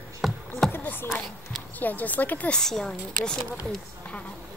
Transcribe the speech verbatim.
Look at the ceiling. Yeah, just look at the ceiling. This is what they have.